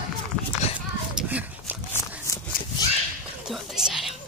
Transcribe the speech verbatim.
Throw up this at him.